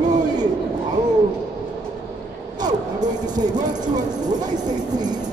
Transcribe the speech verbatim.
Brilliant. Oh. No, I'm going to say one, two, when I say please.